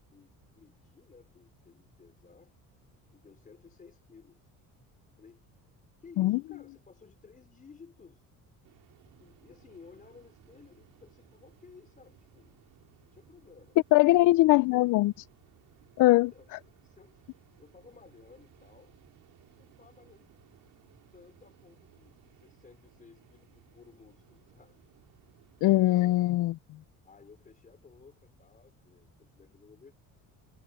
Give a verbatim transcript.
medi, né, que tem que pesar, e deu cento e seis quilos. Falei, que isso, hum. cara? Você passou de três dígitos. E assim, eu olhava no espelho e parecia que eu ok, sabe? Tipo, não tinha problema. E foi grande, né, realmente. Ah. Eu tava malhando e tal, eu tava malhando tanto a ponto de sessenta e seis quilos de puro músculo, sabe? Hum. Aí eu fechei a boca e tal,